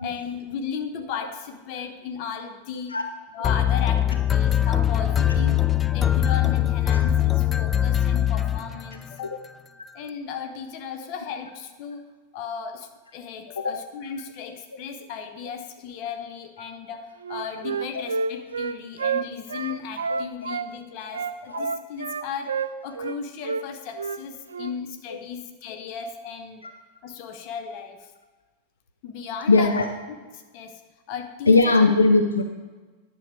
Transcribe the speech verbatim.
and willing to participate in all the uh, other activities. A positive environment enhances focus and performance, and a teacher also helps to uh, st- ex- uh, students to express ideas clearly and uh, debate respectively and listen actively in the class. These skills are uh, crucial for success in studies, careers, and uh, social life. Beyond Yeah, academics, yes, uh, teachers yeah, I'm good with you.